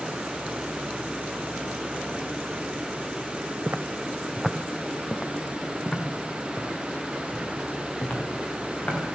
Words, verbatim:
(no speech)